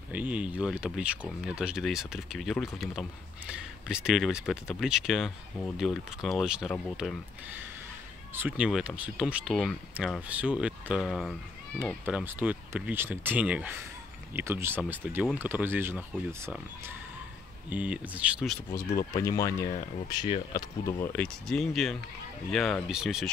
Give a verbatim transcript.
И делали табличку. У меня даже где-то есть отрывки видеороликов, где мы там пристреливались по этой табличке, вот, делали пусконаладочные работы. Суть не в этом. Суть в том, что а, все это, ну, прям стоит приличных денег. И тот же самый стадион, который здесь же находится. И зачастую, чтобы у вас было понимание вообще, откуда эти деньги, я объясню все